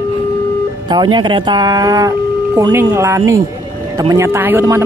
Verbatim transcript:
Taunya kereta kuning Lani, temennya Tayo teman-teman.